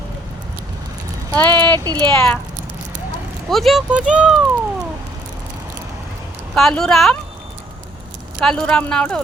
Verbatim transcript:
अय टिल्या कुजू कुजू कालूराम कालूराम नाव ठेवलं.